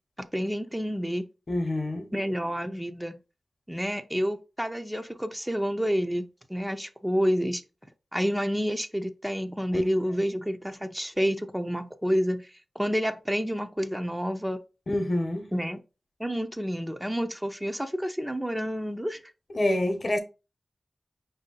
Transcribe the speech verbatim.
aprende a entender Uhum. melhor a vida, né. Eu cada dia eu fico observando ele, né, as coisas, as manias que ele tem, quando ele eu vejo que ele tá satisfeito com alguma coisa, quando ele aprende uma coisa nova, Uhum. né. É muito lindo, é muito fofinho, eu só fico assim namorando. É, e cresce